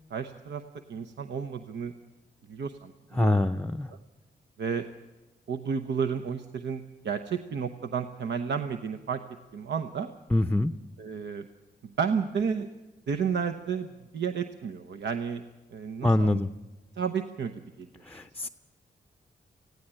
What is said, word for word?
karşı tarafta insan olmadığını biliyorsam Ha. ve o duyguların, o hislerin gerçek bir noktadan temellenmediğini fark ettiğim anda, Hı hı. eee, bende derinlerde bir yer etmiyor o. Yani, eee, nasıl anlatayım? Anladım. Hitap etmiyor gibi geliyor. S